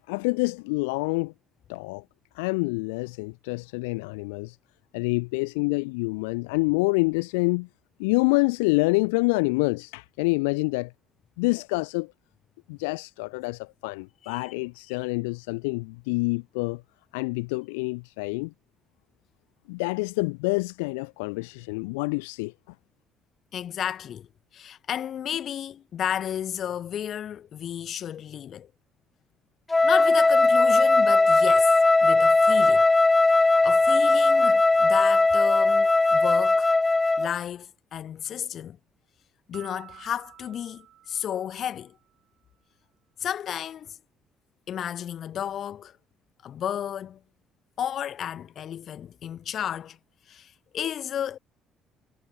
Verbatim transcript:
After this long talk, I am less interested in animals replacing the humans and more interested in humans learning from the animals. Can you imagine that? This gossip just started as a fun, but it's turned into something deeper and without any trying. That is the best kind of conversation. What do you say? Exactly. And maybe that is uh, where we should leave it. Not with a conclusion, but yes, with a feeling. A feeling that um, work, life, and system do not have to be so heavy. Sometimes imagining a dog, a bird, or an elephant in charge is uh,